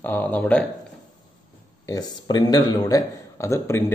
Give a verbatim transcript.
നമ്മുടെ യെസ് പ്രിന്ററിലൂടെ അത് പ്രിന്റ്